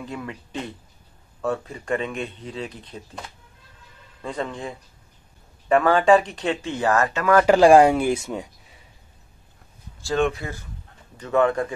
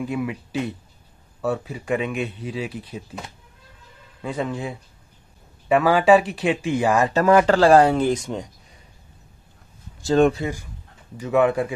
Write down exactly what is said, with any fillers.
की मिट्टी और फिर करेंगे हीरे की खेती। नहीं समझे? टमाटर की खेती यार, टमाटर लगाएंगे इसमें। चलो फिर जुगाड़ करके